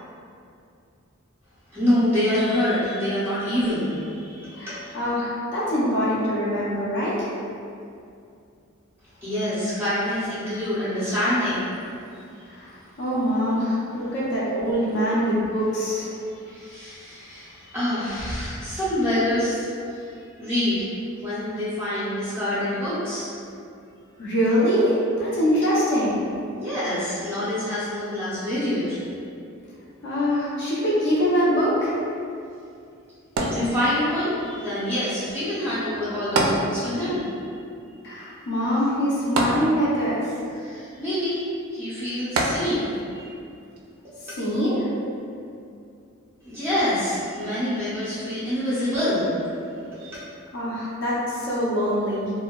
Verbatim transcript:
No, they are hurt. They are not evil. that's important to remember, right? Yes, kindness include understanding. Oh, mom, look at that old man with books. Oh, some beggars read when they find discarded books. Really? That's interesting. Yes, knowledge has no class barrier. Uh, should we give him a book? If we find one, then yes, we will hand over all those books to him. Mom, he's smiling at us. Maybe he feels seen. Seen? Yes, many beggars feel invisible. Ah, that's so lonely.